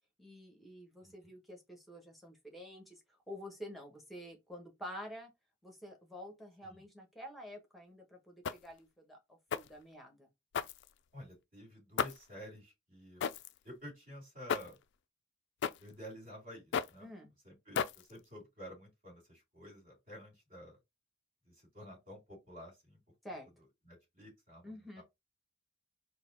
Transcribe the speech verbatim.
E e você Uhum. viu que as pessoas já são diferentes, ou você não, você quando para, você volta Sim. realmente naquela época ainda para poder pegar ali o fio da o fio da meada? Olha, teve duas séries que eu eu tinha essa eu idealizava isso, né, Hum. eu sempre eu sempre soube que eu era muito fã dessas coisas, até antes da de se tornar tão popular assim, por conta Certo. do Netflix, Amazon e Uhum. tal.